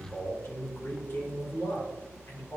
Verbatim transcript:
involved in the great game of love.